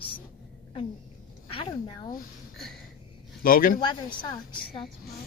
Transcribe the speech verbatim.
And I don't know. Logan? The weather sucks, that's why.